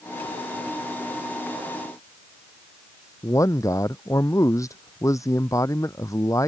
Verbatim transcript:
One god, Ormuzd, was the embodiment of light